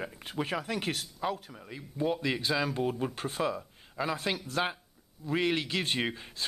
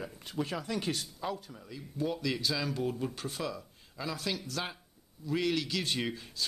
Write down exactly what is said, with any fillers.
which I think is ultimately what the exam board would prefer. And I think that really gives you